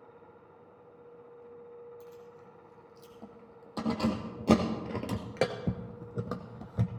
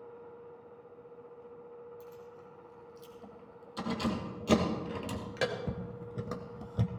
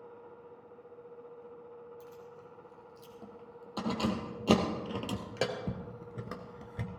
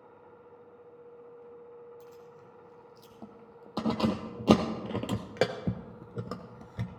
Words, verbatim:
(no speech)